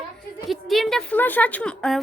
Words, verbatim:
Gittiğimde flash aç